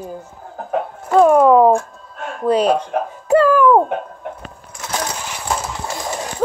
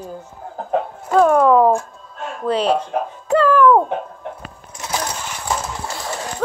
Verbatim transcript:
Go! Wait. Go!